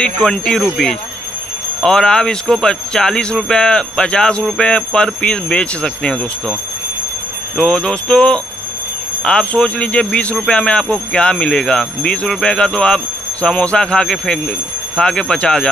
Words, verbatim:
Twenty rupees और आप इसको चालीस रुपये पचास रुपये पर पीस बेच सकते हैं दोस्तों। तो दोस्तों आप सोच लीजिए बीस रुपये में आपको क्या मिलेगा। बीस रुपये का तो आप समोसा खा के फेंक खा के पचा जा